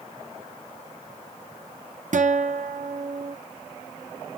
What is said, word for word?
(no speech)